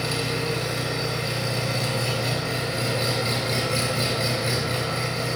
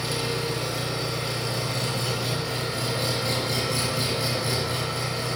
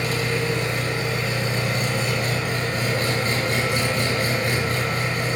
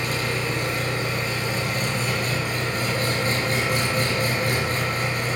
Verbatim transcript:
(no speech)